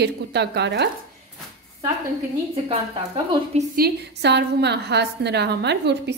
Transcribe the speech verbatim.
երկու տակ արած, սա կընկնի ձկան տակը, որպեսզի սարվում է հաստ նրա համար, որպեսզի